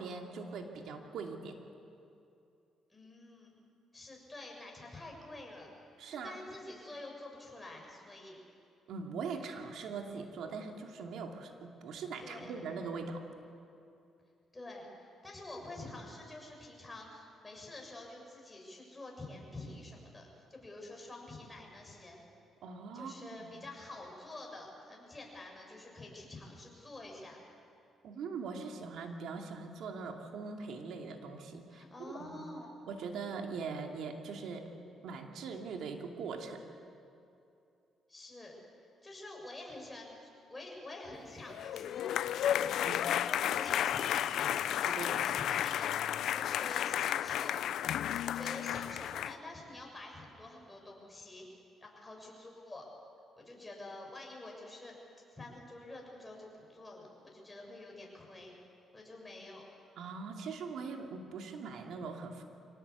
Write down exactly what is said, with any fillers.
边就会比较贵一点。嗯，是对，奶茶太贵了，是啊，但是自己做又做不出来，所以嗯，我也尝试过自己做，但是就是没有不是不是奶茶店的那个味道。对，但是我会尝试，就是平常没事的时候就自己去做甜品什么的，就比如说双皮奶那些，就是哦，比较好做的、很简单的，就是可以去尝试做一下。嗯，我是喜欢比较喜欢做那种烘焙类的东西，因为我哦，我觉得也也就是蛮治愈的一个过程。是，就是我也很喜欢，我也我也很想做，就是我经常就是享受，我觉得享受不难，但是你要买很多很多东西，然后去做，我就觉得万一我就是三分钟热度之后就不做了，我就觉得会有点亏，我就没有。啊，其实我也不是买那种很